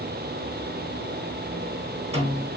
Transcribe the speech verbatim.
(no speech)